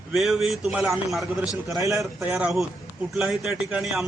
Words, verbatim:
वेळोवेळी तुम्हाला आम्ही मार्गदर्शन करायला तयार आहोत. कुठलाही त्या ठिकाणी